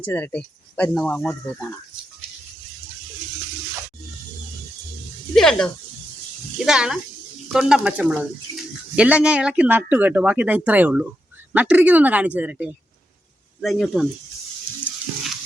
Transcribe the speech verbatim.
തരട്ടെ, വരുന്ന അങ്ങോട്ട് പോയി കാണാം. ഇത് കണ്ടോ, ഇതാണ് തൊണ്ടൻ പച്ചമുളക്. എല്ലാം ഞാൻ ഇളക്കി നട്ടു കേട്ടോ, ബാക്കി ഇതാ ഇത്രയേ ഉള്ളൂ. നട്ടിരിക്കുന്നൊന്ന് കാണിച്ചു തരട്ടെ, ഇതാ ഇങ്ങോട്ട് വന്നു.